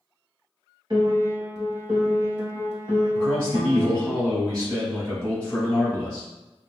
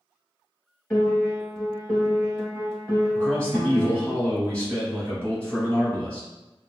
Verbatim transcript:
Across the evil hollow we sped like a bolt from an arbalist.